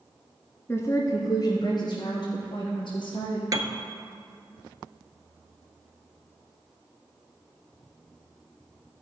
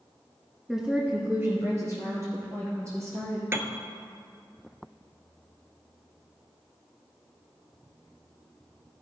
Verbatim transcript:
Your third conclusion brings us round to the point whence we started.